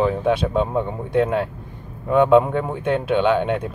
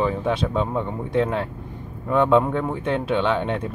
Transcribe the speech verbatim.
Rồi chúng ta sẽ bấm vào cái mũi tên này. Chúng ta bấm cái mũi tên trở lại này thì